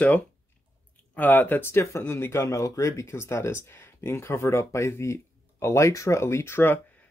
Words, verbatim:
So, uh, that's different than the gunmetal gray because that is being covered up by the Elytra, Elytra,